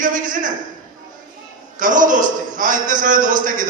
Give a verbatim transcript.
कभी किसी ने करो दोस्ती, हाँ इतने सारे दोस्त हैं कि